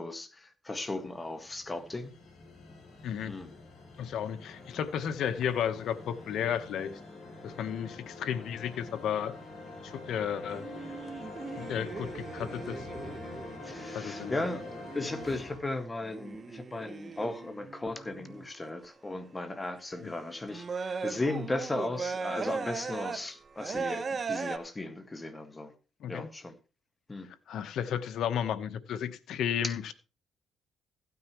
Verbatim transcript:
verschoben auf Sculpting. Mhm. Mhm. Das ja auch nicht. Ich glaube, das ist ja hierbei sogar populärer vielleicht, dass man nicht extrem riesig ist, aber äh, äh, gut gecuttet ist. Also ja, ich habe ich hab ja mein, ich hab mein, auch mein Core-Training umgestellt und meine Abs sind gerade wahrscheinlich sehen besser aus, also am besten aus, als sie, wie sie ausgehen gesehen haben. So. Okay. Ja, schon. Hm. Ah, vielleicht sollte ich das auch mal machen. Ich habe das extrem